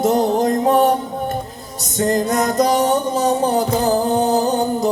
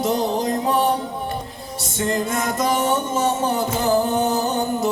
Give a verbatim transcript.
Doymam seni dağlamadan.